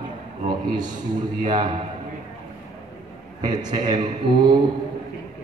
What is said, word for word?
Rois Surya P C N U